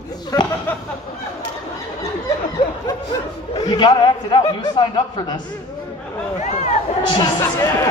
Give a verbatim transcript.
You gotta act it out. You signed up for this. Jesus.